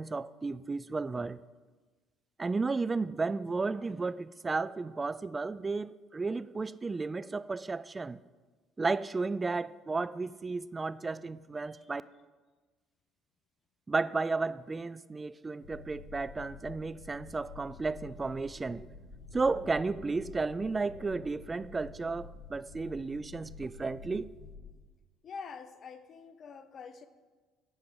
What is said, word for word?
of the visual world. And you know, even when world the word itself impossible, they really push the limits of perception, like showing that what we see is not just influenced by but by our brain's need to interpret patterns and make sense of complex information. So, can you please tell me, like, uh, different culture perceive illusions differently? Yes, I think uh, culture